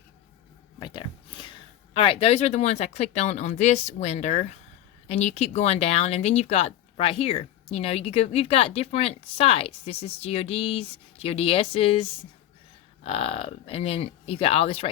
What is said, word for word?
right there. All right, those are the ones I clicked on on this window, and you keep going down, and then you've got right here, you know, you go, you've got different sites. This is G O Ds, G O D Ss, uh, and then you've got all this right